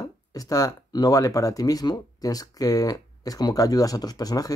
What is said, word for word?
Esta no vale para ti mismo, tienes que... es como que ayudas a otros personajes.